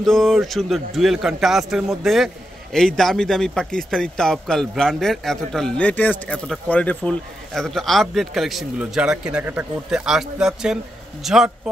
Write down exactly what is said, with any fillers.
সুন্দর সুন্দর ডুয়েল কন্ট্রাস্টের মধ্যে এই দামি দামি পাকিস্তানি তাওয়াক্কাল ব্র্যান্ডের এতটা লেটেস্ট, এতটা কোয়ালিটিফুল, এতটা আপডেট কালেকশনগুলো যারা কেনাকাটা করতে আসতে যাচ্ছেন ঝটপট